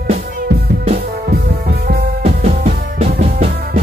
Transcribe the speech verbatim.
(no speech)